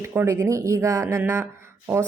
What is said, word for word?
ಇಟ್ಕೊಂಡಿದ್ದೀನಿ. ಈಗ ನನ್ನ